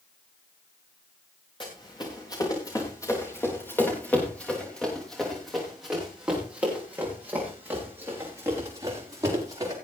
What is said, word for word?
(no speech)